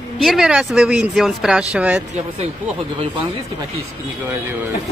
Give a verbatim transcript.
Первый раз вы в Индии, он спрашивает. Я просто плохо говорю по-английски, практически не говорю.